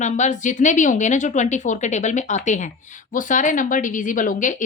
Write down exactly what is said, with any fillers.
numbers जितने भी होंगे ना जो ट्वेंटी फोर के टेबल में आते हैं वो सारे नंबर डिविजिबल होंगे